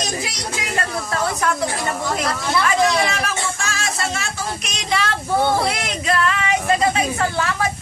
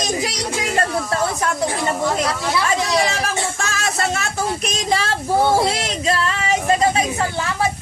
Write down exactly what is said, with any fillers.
Enjoy-enjoy lang kung taon sa atong kinabuhi. At wala lang mataas ang atong kinabuhi, guys. Daghang salamat.